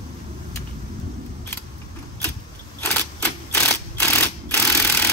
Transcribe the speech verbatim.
(no speech)